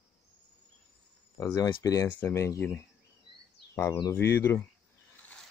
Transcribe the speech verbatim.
Fazer uma experiência também aqui, né? Pava no vidro.